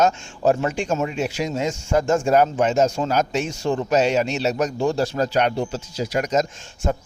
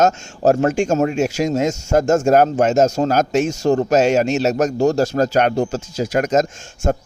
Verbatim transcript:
और multi commodity exchange में दस ग्राम वायदा सोना तेईस सौ रुपये यानी लगभग दो दशमलव चार दो प्रतिशत चढ़कर